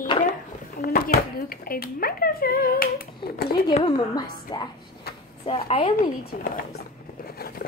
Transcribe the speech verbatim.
I'm gonna give Luke a microphone. You should give him a mustache. So I only need two colors.